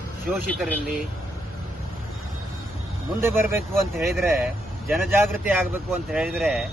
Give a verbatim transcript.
ಶೋಷಿತರಲ್ಲಿ ಮುಂದೆ ಬರಬೇಕು ಅಂತ ಹೇಳಿದ್ರೆ, ಜನಜಾಗೃತಿ ಆಗಬೇಕು ಅಂತ ಹೇಳಿದ್ರೆ